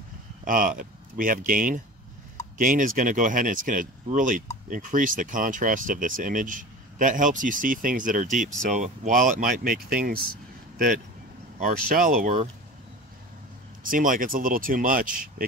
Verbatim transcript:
uh, we have gain. Gain is going to go ahead and it's going to really increase the contrast of this image. That helps you see things that are deep. So while it might make things that are shallower seem like it's a little too much, it